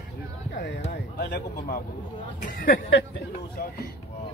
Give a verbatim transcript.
Vai, né, com o mago?